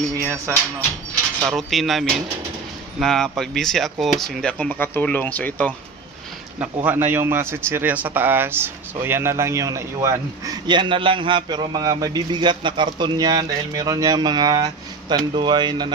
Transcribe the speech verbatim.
sa ano, sa routine namin na pag busy ako, so hindi ako makatulong. So ito, nakuha na yung mga sitsirya sa taas. So yan na lang yung naiwan. Yan na lang ha, pero mga mabibigat na karton yan dahil meron niya mga tanduay na